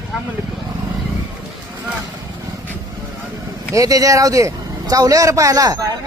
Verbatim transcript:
हे त्याच्या राहू दे चावले अरे पायाला.